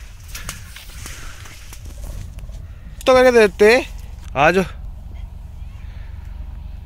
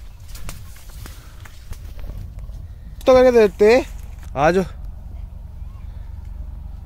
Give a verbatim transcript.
तो करके देते आ जाओ।